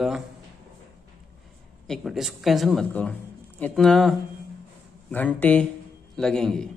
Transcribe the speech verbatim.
एक मिनट, इसको कैंसिल मत करो, इतना घंटे लगेंगे।